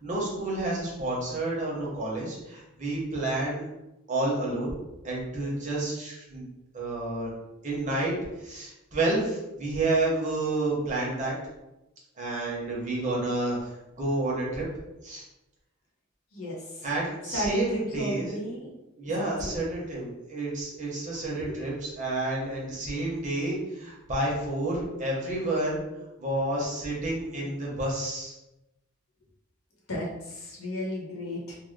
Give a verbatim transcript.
No school has sponsored or no college. We planned all alone at uh, just uh, in night twelve we have uh, planned that, and we gonna go on a trip. Yes, And sudden same trips days, only yeah, sounds good. sudden trip. It's it's the sudden trips, and and the same day by four, everyone was sitting in the bus. That's really great.